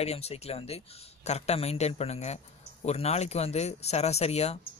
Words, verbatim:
சைக்கிளை வந்து கரெக்டாக மெயின்டைன் பண்ணுங்கள். ஒரு நாளைக்கு வந்து சராசரியாக